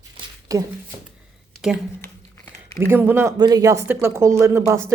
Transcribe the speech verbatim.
Gel. Gel. Bir gün buna böyle yastıkla kollarını bastır.